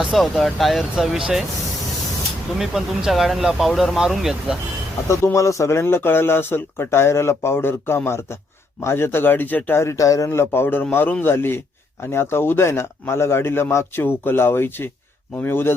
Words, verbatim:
असा होता टायरचा विषय. तुम्ही पण तुमच्या गाड्यांना पावडर मारून घेत जा. आता तुम्हाला सगळ्यांना कळायला असेल का टायराला पावडर का मारता. माझ्या तर गाडीच्या टायरी टायरांना पावडर मारून झाली आणि आता उद्या ना मला गाडीला मागचे हुक लावायचे. मग मी उद्या